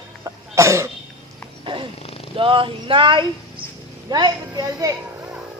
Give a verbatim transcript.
Đó hiện nay đấy bây giờ gì